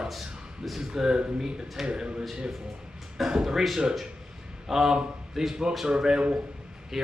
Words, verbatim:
This is the, the meat and potato everybody's here for. The research. Um, these books are available